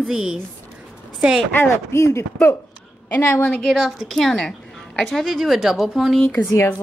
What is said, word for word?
Z's. Say, I look beautiful. And I want to get off the counter. I tried to do a double pony because he has